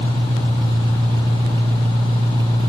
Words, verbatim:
(no speech)